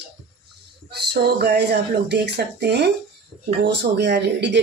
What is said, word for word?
So guys आप लोग देख सकते हैं गोश्त हो गया रेडी।